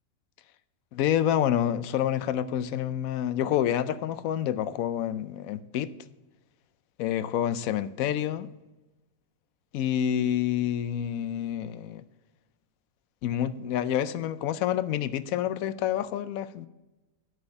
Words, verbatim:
Depa, bueno, solo manejar las posiciones más. Yo juego bien atrás cuando juego en Depa, juego en, en Pit, eh, juego en Cementerio y. Y, mu- y a y a veces, me- ¿cómo se llama la mini pit? ¿Se llama la parte que está debajo de la.